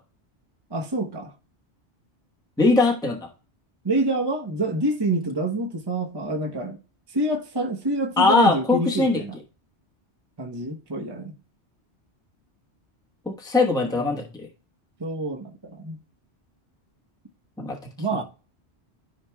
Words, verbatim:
あ、そうか。レイダーってなんだ。レイダーは the, This unit does not suffer あ、なんか制圧さ制圧ああ、降伏しないんだっけ感じっぽいだね。僕、最後までやったらなんだっけそうなんだな。なんかあったっけまあ